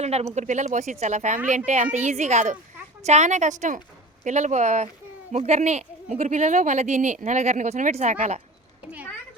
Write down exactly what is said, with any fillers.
ఉన్నారు, ముగ్గురు పిల్లలు పోషించాలి. ఫ్యామిలీ అంటే అంత ఈజీ కాదు, చాలా కష్టం. పిల్లలు ముగ్గురిని ముగ్గురు పిల్లలు మళ్ళీ దీన్ని నలుగురిని కూర్చొని పెట్టి సాకాల.